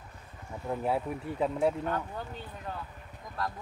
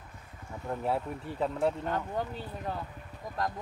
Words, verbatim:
เราเพิ่งย้ายพื้นที่กันมาแล้วพี่น้อง